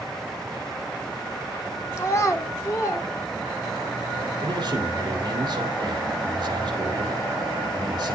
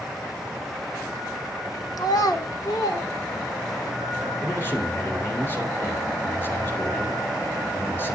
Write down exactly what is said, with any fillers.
Ini kesini, ini sopek, ini satu, ini